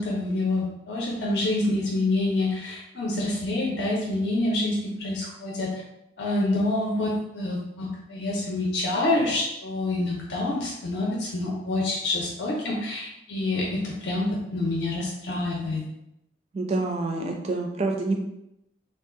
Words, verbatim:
как бы у него тоже там жизнь, изменения, ну, взрослеет, да, изменения в жизни происходят. А, но вот, э, как-то я замечаю, что иногда он становится, ну, очень жестоким, и это прям вот, ну, меня расстраивает. Да, это правда